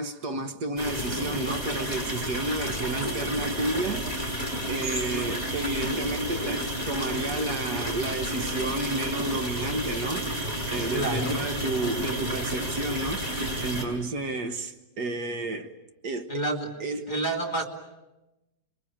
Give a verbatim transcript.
tomaste una decisión, ¿no? Pero si existiera una versión alterna tuya, eh, evidentemente te tomaría la, la decisión menos dominante, ¿no? Eh, dependiendo de tu, de tu percepción, ¿no? Entonces, eh, eh, el, lado, es, el lado más